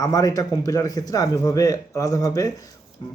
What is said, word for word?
আমার এটা কম্পিউটারের ক্ষেত্রে আমি ভাবে আলাদাভাবে